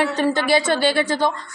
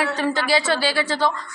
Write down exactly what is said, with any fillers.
তুমি তো গেছো, দেখেছো তো